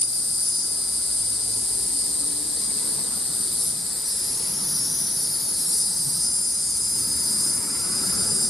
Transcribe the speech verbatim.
(no speech)